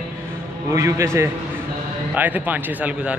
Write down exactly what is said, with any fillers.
वो यूके से आए थे पाँच छः साल गुजार